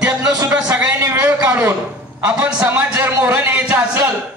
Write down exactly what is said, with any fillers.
त्यातनं सुद्धा सगळ्यांनी वेळ काढून आपण समाज जर मोहर न्यायचा असेल